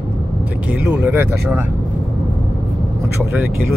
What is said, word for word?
这几路了，在咋说呢？我瞅着这几路。